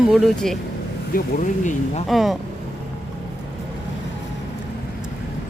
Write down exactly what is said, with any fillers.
모르지. 네가 모르는 게 있나? 어.